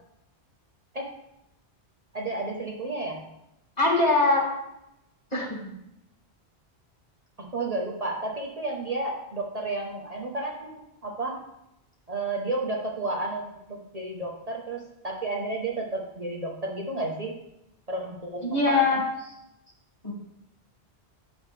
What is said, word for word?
Eh, ada ada selingkuhnya ya? Ada. Aku agak lupa, tapi itu yang dia dokter yang anu kan apa? Uh, dia udah ketuaan untuk jadi dokter terus tapi akhirnya dia tetap jadi dokter gitu nggak sih? Perempuan. Iya.